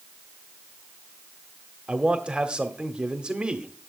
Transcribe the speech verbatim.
I want to have something given to me.